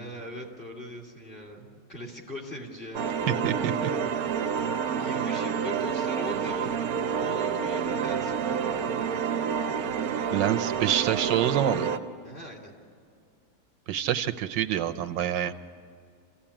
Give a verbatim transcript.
Evet doğru diyorsun ya. Klasik gol sevinci ya. yirmi yirmi dört otuz tane var da. Lens Beşiktaş'ta olduğu zaman mı? He aynen. Beşiktaş da kötüydü ya adam bayağı.